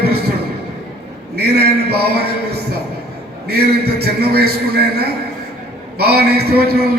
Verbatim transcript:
నేను ఆయన బావానే పిలుస్తా. నేను ఇంత చిన్న వయసుకునైనా బాగా నీ సంవత్సరం